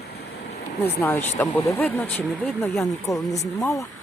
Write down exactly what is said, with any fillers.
Не знаю, чи там буде видно, чи не видно. Я ніколи не знімала.